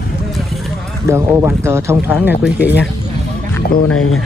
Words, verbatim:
Đường ô bàn cờ thông thoáng nha quý anh chị nha. Ô này